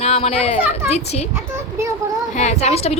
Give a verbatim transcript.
না মানে দিচ্ছি। হ্যাঁ চামিচটা